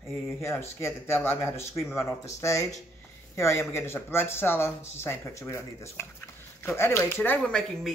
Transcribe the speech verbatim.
You know, scared the devil out of me. I had to scream and run off the stage. Here I am again. There's a bread cellar. It's the same picture. We don't need this one. So anyway, today we're making meat.